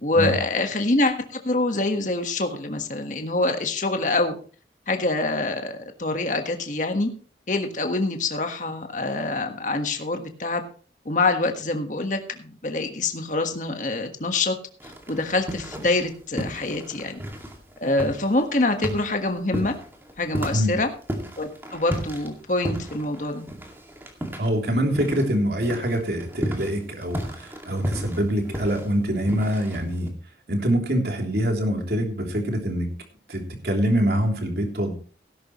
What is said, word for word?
إمم. وخلّيني أعتبره زيه زي الشغل مثلًا، لإن هو الشغل أو حاجة طارئة جات لي يعني، هي اللي بتقوّمني بصراحة آآ عن الشعور بالتعب، ومع الوقت زي ما باقول لك بالاقي جسمي خلاص ن آآ اتنشّط ودخلت في دايرة حياتي يعني. آآ فممكن أعتبره حاجة مهمة، حاجة إمم. مؤثّرة، وبرضه point في الموضوع ده. آه، وكمان فكرة إنه أي حاجة ت تقلقِك أو أو تسبب لِك قلق وأنتِ نايمة، يعني أنتِ ممكن تحلّيها زي ما قُلت لِك بفكرة إنِّك ت تتكلّمي معاهم في البيت، توض